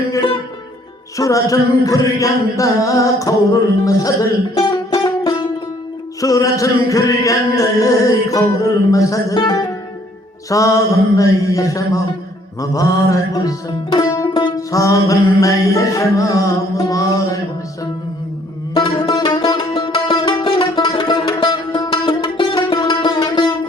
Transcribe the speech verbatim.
Suratın kırganda kavrulmasa dil, suratın kırganda kavrulmasa dil, sağınmay yaşamak mübarek olsun, sağınmay yaşamak mübarek olsun.